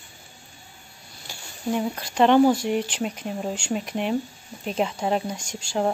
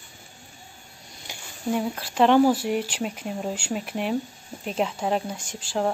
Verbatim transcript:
Yine bir kırtaram ozu çimeknem roy çimeknem. Vegahtarak nasip şava.